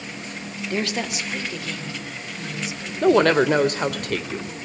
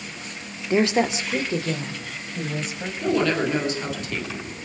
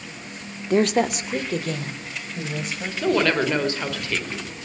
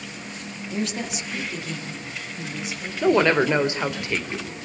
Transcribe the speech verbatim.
There's that squeak again, he whispered. No one ever knows how to take you.